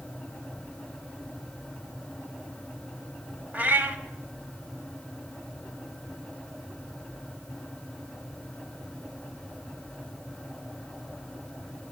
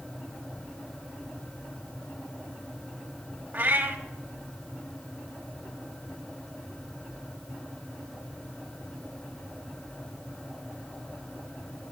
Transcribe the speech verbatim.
(no speech)